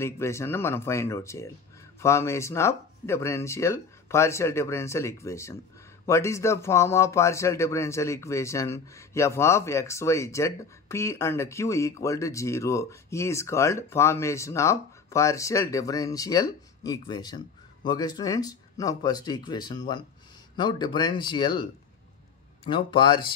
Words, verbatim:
Equation మనం find out చేయాలి. Formation of differential partial differential equation. What is the form of partial differential equation? F of X why Z P and Q equal to zero is called formation of partial differential equation. Okay students, now first equation one. Now differential, now partial